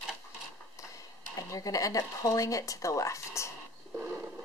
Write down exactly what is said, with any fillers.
And you're going to end up pulling it to the left.